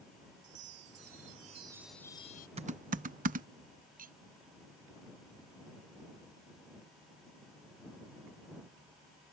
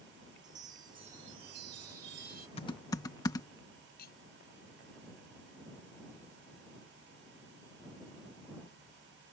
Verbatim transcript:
(no speech)